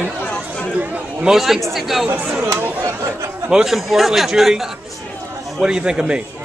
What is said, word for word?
Most he likes to go. Most importantly, Judy, what do you think of me?